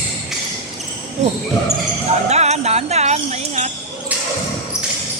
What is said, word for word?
Uh, daan-daan, daan-daan, maingat.